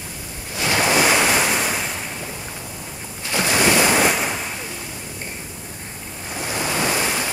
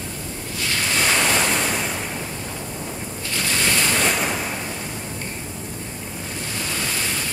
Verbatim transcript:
(no speech)